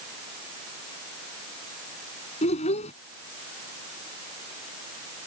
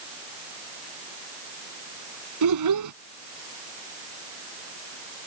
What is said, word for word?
Mhm.